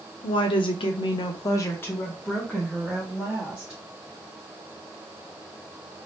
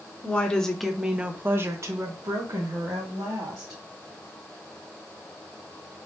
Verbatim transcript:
Why does it give me no pleasure to have broken her at last?